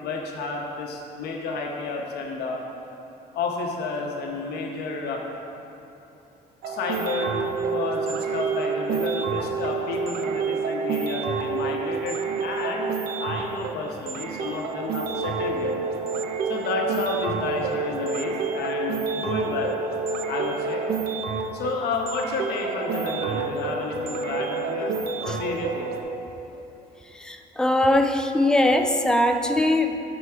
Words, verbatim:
which have this major I T Fs and uh, officers and major uh, cyber worlds and stuff like that, because of this uh, people from the different areas have been migrated, and I know personally some of them have settled here. So that's how these guys are in the race and doing well, I would say. So uh, what's your take on the level? Do you have anything to add on this? What do you think? Uh, yes, actually,